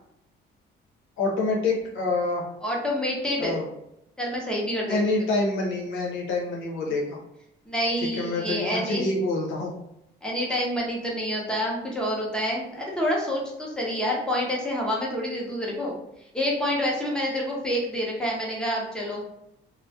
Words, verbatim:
Automatic अ, automated. अ, चल मैं सही भी कर देती हूँ एनी तेरे को। टाइम मनी, मैं एनी टाइम मनी बोलेगा। ठीक है, मैं नहीं, तेरे को हाँ एनी ठीक बोलता हूँ। एनी टाइम मनी तो नहीं होता, कुछ और होता है। अरे थोड़ा सोच तो सही यार, पॉइंट ऐसे हवा में थोड़ी दे दूं तेरे को। एक पॉइंट वैसे भी मैंने तेरे को फेक दे रखा है, मैंने कहा अब चलो।